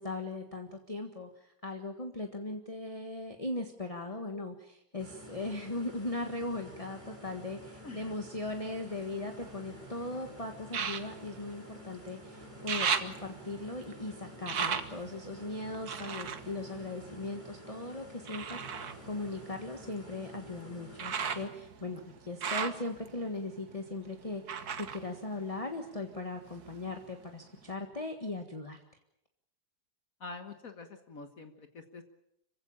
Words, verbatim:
Hable de tanto tiempo, algo completamente inesperado, bueno, es, eh, una revolcada total de de emociones, de vida, te pone todo patas arriba y es muy importante poder compartirlo y y sacarlo, todos esos miedos, también los agradecimientos, todo lo que sientas, comunicarlo siempre ayuda mucho. Así que, bueno, aquí estoy siempre que lo necesites, siempre que que quieras hablar, estoy para acompañarte, para escucharte y ayudarte. Ay, muchas gracias como siempre, que estés